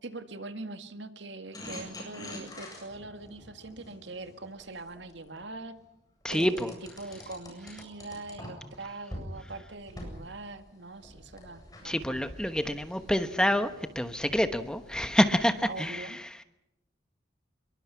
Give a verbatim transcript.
Sí, porque igual me imagino que, que dentro de, de toda la organización tienen que ver cómo se la van a llevar, Sí, pues. el tipo de comida, eh, los tragos, aparte del lugar, ¿no? Sí, suena, Sí, pues lo, lo que tenemos pensado, esto es un secreto, po, obvio.